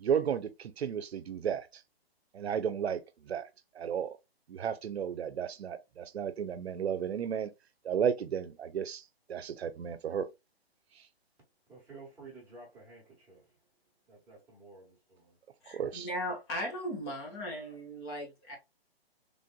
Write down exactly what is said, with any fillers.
you're going to continuously do that. And I don't like that at all. You have to know that that's not that's not a thing that men love. And any man that like it, then I guess that's the type of man for her. But feel free to drop the handkerchief. That, that's the moral of the story. Of course. Now, I don't mind, like,